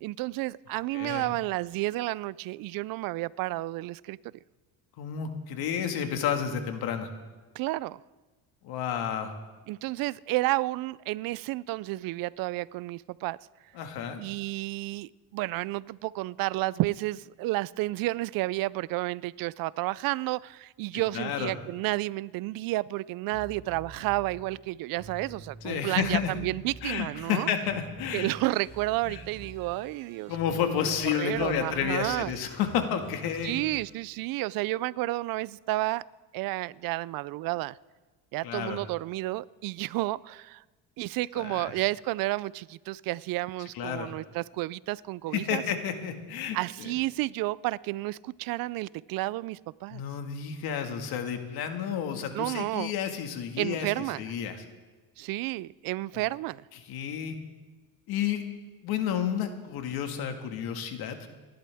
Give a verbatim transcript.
Entonces, a mí me daban Okey. las diez de la noche y yo no me había parado del escritorio. ¿Cómo crees? Y empezabas desde temprano. Claro. Guau. Entonces, era un en ese entonces vivía todavía con mis papás, Ajá. y bueno, no te puedo contar las veces, las tensiones que había, porque obviamente yo estaba trabajando y Sí, yo sentía que claro. nadie me entendía, porque nadie trabajaba igual que yo, ¿ya sabes? O sea, Sí. un plan ya también víctima, ¿no? Que lo recuerdo ahorita y digo: "Ay, Dios, ¿Cómo fue cómo me posible? No corrieron", me atreví a hacer ajá. eso. Okey. Sí, sí, sí, o sea, yo me acuerdo una vez estaba era ya de madrugada, ya todo el mundo Claro. dormido, y yo hice como ya ves cuando éramos chiquitos que Sí, hacíamos como claro. nuestras cuevitas con cobijas, así hice yo para que no escucharan el teclado mis papás. No digas, o sea, de plano, o sea, tú No, no, seguías y seguías y enferma. seguías. Sí, enferma. Okey. Y bueno, una curiosa curiosidad